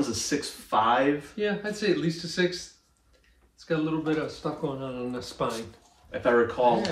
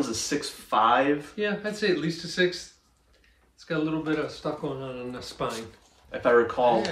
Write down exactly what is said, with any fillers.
a six five. Yeah, I'd say at least a six. It's got a little bit of stuff going on on the spine. If I recall. Yeah.